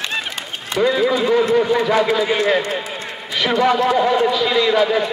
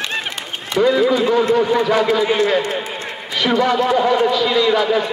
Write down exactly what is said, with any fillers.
बिल्कुल goal post पे जाके लगी है। शुरुआत बहुत अच्छी नहीं राजा